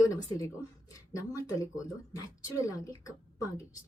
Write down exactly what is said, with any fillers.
ನಮಸ್ತೆ ಎಲ್ರಿಗೂ. ನಮ್ಮ ತಲೆ ಕೂದಲು ನ್ಯಾಚುರಲ್ ಆಗಿ ಕಪ್ಪಾಗಿ